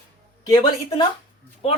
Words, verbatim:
केवल इतना